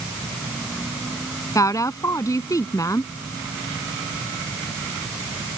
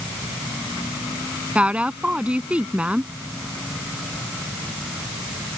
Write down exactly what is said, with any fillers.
About how far do you think, ma'am?